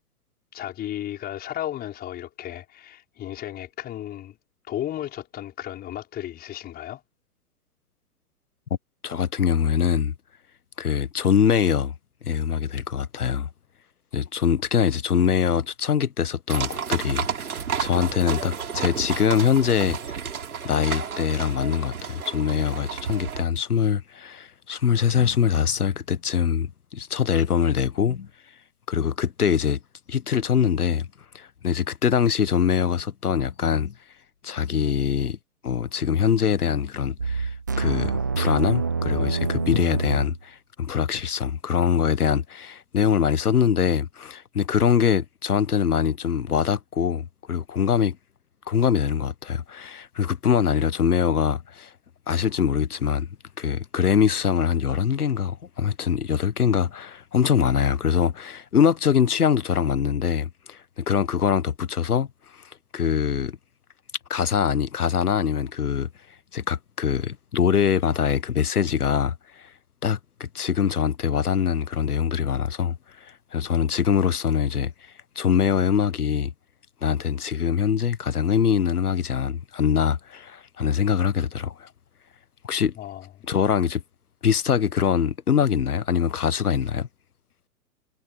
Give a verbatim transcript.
자기가 살아오면서 이렇게 인생에 큰 도움을 줬던 그런 음악들이 있으신가요? 저 같은 경우에는 그 존 메이어의 음악이 될 것 같아요. 이제 존, 특히나 이제 존 메이어 초창기 때 썼던 곡들이 저한테는 딱 제 지금 현재 나이대랑 맞는 것 같아요. 존 메이어가 초창기 때 한 스물, 스물세 살, 스물다섯 살 그때쯤 첫 앨범을 내고, 그리고 그때 이제 히트를 쳤는데, 근데 이제 그때 당시 존 메이어가 썼던 약간 자기, 뭐 지금 현재에 대한 그런 그 불안함, 그리고 이제 그 미래에 대한 그런 불확실성, 그런 거에 대한 내용을 많이 썼는데, 근데 그런 게 저한테는 많이 좀 와닿고, 그리고 공감이, 공감이 되는 것 같아요. 그리고 그뿐만 아니라 존 메이어가 아실지 모르겠지만, 그 그래미 수상을 한 열한 개인가? 아무튼 여덟 개인가? 엄청 많아요. 그래서 음악적인 취향도 저랑 맞는데, 그런 그거랑 덧붙여서 그 가사 아니 가사나 아니면 그 이제 각 그 노래마다의 그 메시지가 딱 그 지금 저한테 와닿는 그런 내용들이 많아서, 그래서 저는 지금으로서는 이제 존 메이어의 음악이 나한테는 지금 현재 가장 의미 있는 음악이지 않, 않나라는 생각을 하게 되더라고요. 혹시 어, 저랑 이제 비슷하게 그런 음악 있나요? 아니면 가수가 있나요?